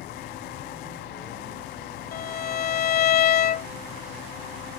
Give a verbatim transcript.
(no speech)